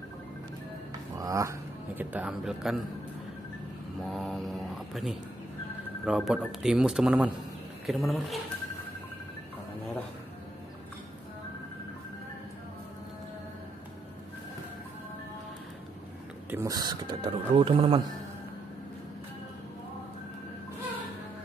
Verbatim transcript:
Wah, ini kita ambilkan mau apa nih? Robot Optimus teman-teman. Oke teman-teman. Warna merah. Optimus kita taruh dulu teman-teman.